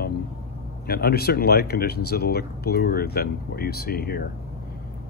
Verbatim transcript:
Um, and under certain light conditions, it'll look bluer than what you see here.